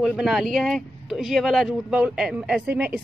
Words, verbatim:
Bowl बना लिया है। तो ये वाला रूट बाउल ऐसे मैं इस